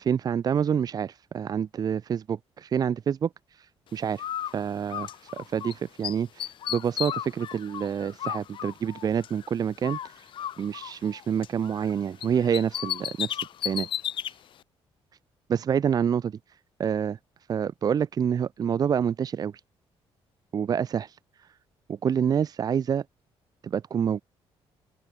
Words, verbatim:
فين في عند امازون مش عارف، آه، عند فيسبوك فين عند فيسبوك مش عارف. ف... ف... فدي ف... يعني ببساطة فكرة ال- السحاب، انت بتجيب البيانات من كل مكان، مش مش من مكان معين يعني، وهي هي نفس ال... نفس البيانات. بس بعيدا عن النقطة دي، آه فبقول لك ان هو- الموضوع بقى منتشر قوي وبقى سهل، وكل الناس عايزة تبقى تكون موجودة.